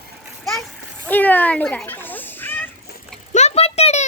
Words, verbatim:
ఇదిగోండి మా పట్టాడు